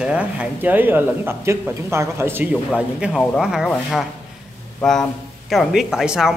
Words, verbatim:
sẽ hạn chế lẫn tạp chất và chúng ta có thể sử dụng lại những cái hồ đó ha các bạn ha. Và các bạn biết tại sao